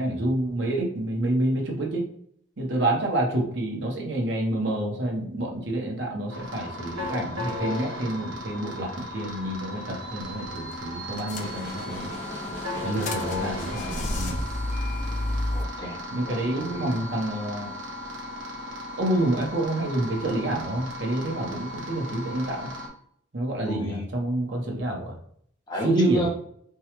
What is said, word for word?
phải zoom mấy x mấy mấy mấy, mấy chục x chứ, nhưng tôi đoán chắc là chụp thì nó sẽ nhòe nhòe mờ mờ, sau này bọn trí tuệ nhân tạo nó sẽ phải xử lý cảnh có thể thêm nét thêm thêm một lắm kia nhìn nó phải tận thì nó phải xử lý có bao nhiêu cái nó sẽ lừa nó ra. Nhưng cái đấy bằng bằng ông có dùng iPhone không hay dùng cái trợ lý ảo không? Cái đấy tất cả cũng cũng là trí tuệ nhân tạo, nó gọi là gì nhỉ trong con trợ lý ảo à? Anh chưa